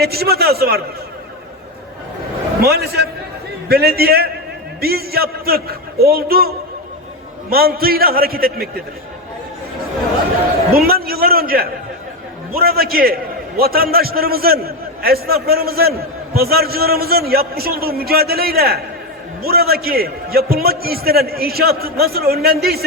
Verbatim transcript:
İletişim hatası vardır. Maalesef belediye biz yaptık, oldu mantığıyla hareket etmektedir. Bundan yıllar önce buradaki vatandaşlarımızın, esnaflarımızın, pazarcılarımızın yapmış olduğu mücadeleyle buradaki yapılmak istenen inşaat nasıl önlendiyse